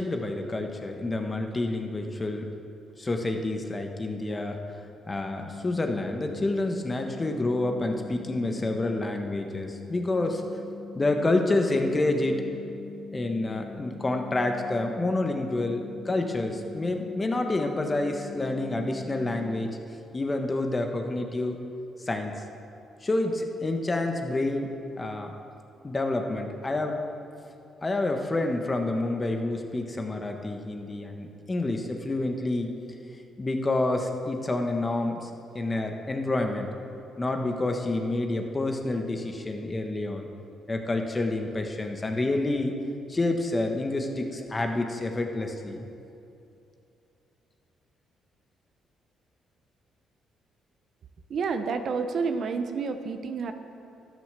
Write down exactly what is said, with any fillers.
by the culture in the multilingual societies like India, uh, Switzerland. The children naturally grow up and speaking by several languages because the cultures encourage it in, uh, in contracts. The monolingual cultures may, may not emphasize learning additional language even though the cognitive science show its enhanced brain uh, development. I have I have a friend from the Mumbai who speaks Marathi, Hindi, and English fluently because it's on a norms in her environment, not because she made a personal decision early on. Her cultural impressions and really shapes her linguistic habits effortlessly. Yeah, that also reminds me of eating habits.